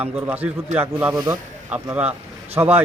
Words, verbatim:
আমগরবাসীর প্রতি আকুল আবেদন, আপনারা সবাই